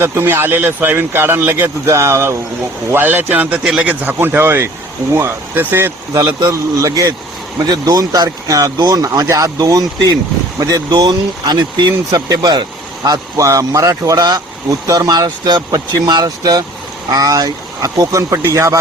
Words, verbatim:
तर तुम्ही आलेले सोयाबीन काढा लगेच वाळल्याच्या नंतर ते लगेच झाकून ठेवावे. तसे झालं तर लगेच म्हणजे दोन तारखे दोन म्हणजे आज दोन तीन म्हणजे दोन आणि तीन सप्टेंबर आज मराठवाडा, उत्तर महाराष्ट्र, पश्चिम महाराष्ट्र, कोकणपट्टी ह्या भागात